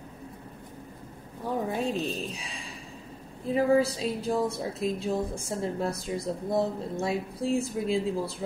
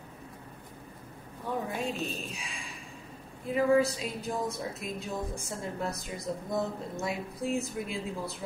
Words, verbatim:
Alrighty. Universe, angels, archangels, ascended masters of love and light, please bring in the most